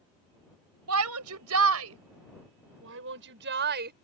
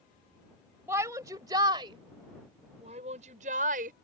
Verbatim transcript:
Why won't you die? Why won't you die?